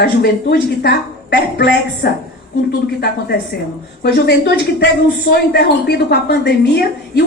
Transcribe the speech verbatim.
A juventude que está perplexa com tudo que está acontecendo. Foi a juventude que teve um sonho interrompido com a pandemia e